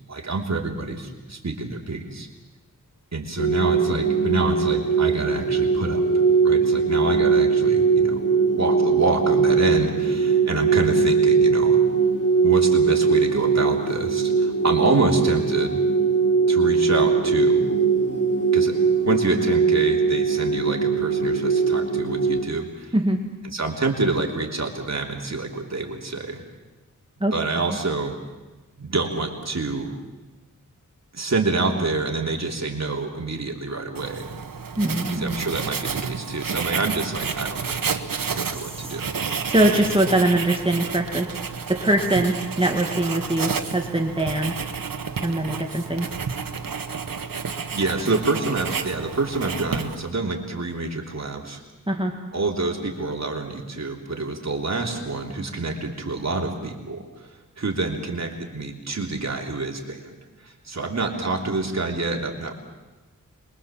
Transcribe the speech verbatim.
like, I'm for everybody speaking their piece. And so now it's like, but now it's like, I gotta actually put up, right? It's like, now I gotta actually, you know, walk the walk on that end. And I'm kind of thinking, you know, what's the best way to go about this? I'm almost tempted to reach out to, because once you hit ten K, they send you like a person you're supposed to talk to with YouTube. Mm-hmm. And so I'm tempted to like reach out to them and see like what they would say. Okay. But I also don't want to send it out there and then they just say no immediately right away. Mm-hmm. Because I'm sure that might be the case too. So I mean, I'm just like, I don't know, I don't know what to do. So just so that I'm understanding correctly, the person networking with you has been banned and then a different thing. Yeah, so the person I've, yeah, the person I've done, so I've done like three major collabs. Uh-huh. All of those people are allowed on YouTube, but it was the last one who's connected to a lot of people who then connected me to the guy who is banned. So I've not talked to this guy yet. I've not